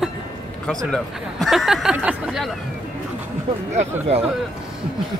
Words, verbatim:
خمس آلاف. Ja, gezellig. Echt gezellig.